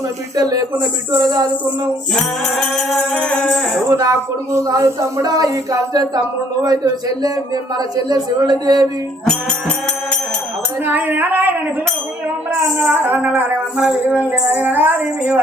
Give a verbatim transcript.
బిడ్డ లేకున్న బిడ్డలు చదువుకున్నావు నువ్వు నా కొడుకు కాదు తమ్ముడా ఈ కలిసే తమ్ముడు నువ్వైతే చెల్లె నేను మన చెల్లె శివులదేవి